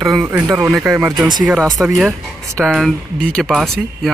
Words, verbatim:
Inter होने का emergency का रास्ता भी है स्टैंड बी के पास ही।